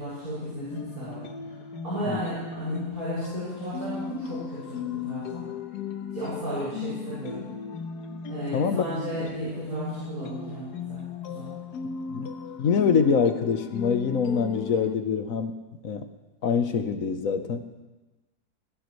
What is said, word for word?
Çok izlediğiniz zaman. Ama yani hani paylaştıkları fotoğraflar çok kötü fotoğraflar. Hiç asla öyle bir şey istemiyorum. Ee, tamam bak. Sadece fotoğrafçı bulalım kendimize. Yine öyle bir arkadaşım var. Yine ondan rica edebilirim. Hem e, aynı şehirdeyiz zaten.